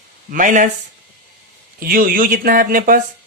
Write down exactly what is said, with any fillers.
minus you, you कितना है अपने पास